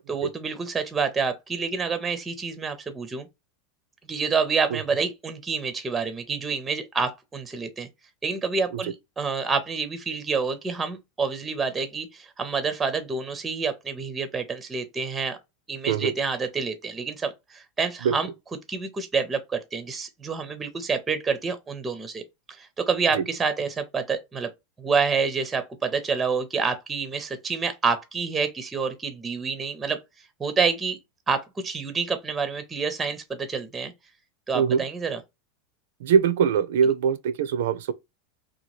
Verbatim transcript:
तो वो जी। तो बिल्कुल सच बात है आपकी। लेकिन अगर मैं इसी चीज़ में आपसे पूछूँ कि ये तो अभी हुँ, आपने हुँ। बताई उनकी इमेज के बारे में कि जो इमेज आप उनसे लेते हैं। लेकिन कभी आपको ल जी। अ, आपने ये भी फ़ील किया होगा कि हम ऑब्वियसली बात है कि हम मदर-फ़ादर दोनों से ही अपने बिहेवियर पैटर्न्स लेते हैं, इमेज हुँ, हुँ। लेते हैं, आदतें लेते हैं। लेकिन समटाइम्स हम बिल्कुल। खुद की भी कुछ डेवलप करते हैं जिस जो हमें बिल्कुल सेपरेट करती है उन दोनों से। तो कभी जी। आपके साथ ऐसा पता मतलब हुआ है जैसे आपको पता चला हो कि आपकी इमेज सच्ची में आपकी है, किसी और की दी हुई नहीं? मतलब होता है कि आपको कुछ यूनिक अपने बारे में क्लियर साइन्स पता चलते हैं, तो आप हुँ, हुँ। बताएँगे ज़रा? जी, बिल्कुल, ये जी, तो बहुत देखिए स्वभाव स